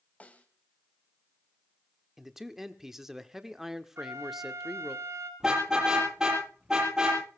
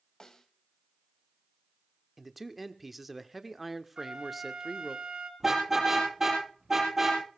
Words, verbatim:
In the two end pieces of a heavy iron frame were set three rolled